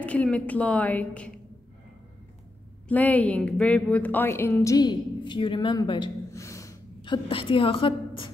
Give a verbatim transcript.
كلمة like playing verb with ing if you remember. حط تحتيها خط